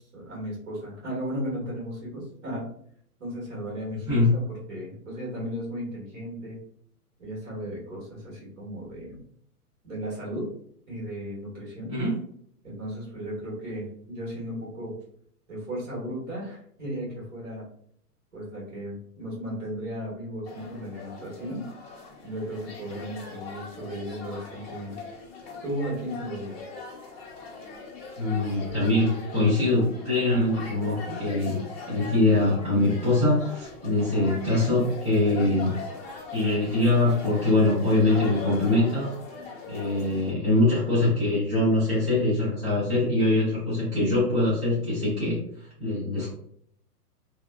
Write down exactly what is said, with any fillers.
a mi esposa. Ah, lo bueno que no tenemos hijos. Ah, entonces salvaría a mi Mm. esposa porque, pues, ella también es muy inteligente. Ella sabe de cosas así como de de la salud y de nutrición. Ujú. Entonces, pues, yo creo que yo siendo un poco de fuerza bruta, quería que fuera, pues, la que nos mantendría vivos, ¿no? Con la alimentación. Yo creo que podríamos seguir sobreviviendo bastante bien. ¿Tú a quién salvarías? Mm, también coincido plenamente con vos que elegiría a mi esposa en ese caso, eh, y la elegiría porque, bueno, obviamente me complementa. Eh, en muchas cosas que yo no sé hacer, ella las sabe hacer, y hay otras cosas que yo puedo hacer que sé que le, le